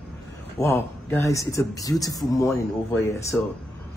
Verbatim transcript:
Wow, guys, it's a beautiful morning over here. So